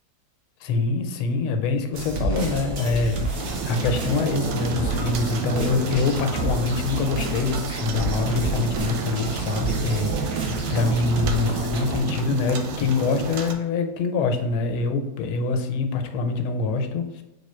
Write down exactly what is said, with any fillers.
Sim, sim, é bem isso que você falou, né? É, a questão é isso, né? Dos filmes. Então, eu, eu particularmente nunca gostei desses filmes da Marvel, justamente disso, né? Sabe? É, pra mim, não não tem sentido, né? Quem gosta é é quem gosta, né? Eu, eu, assim, particularmente não gosto.